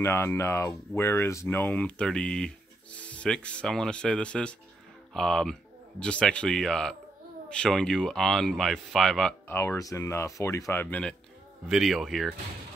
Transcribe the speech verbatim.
on uh, where is Gnome thirty-six, I want to say this is. Um, just actually uh, showing you on my five hours and uh, forty-five minute video here.